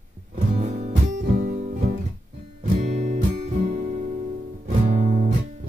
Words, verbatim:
(no speech)